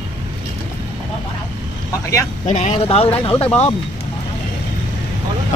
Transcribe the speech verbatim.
Đây nè, từ từ đây thử tay bơm.